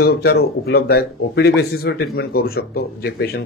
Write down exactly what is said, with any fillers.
उपचार उपलब्ध आहेत. ओपीडी बेसिसवर ट्रीटमेंट करू शकतो जे पेशंट